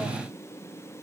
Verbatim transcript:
(no speech)